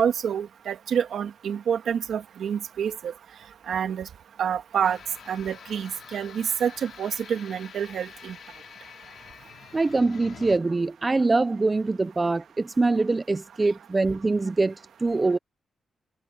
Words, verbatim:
also touched on importance of green spaces and uh, parks and the trees can be such a positive mental health impact. I completely agree. I love going to the park. It's my little escape when things get too over.